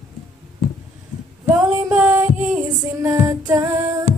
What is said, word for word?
Volíme ísť na tam.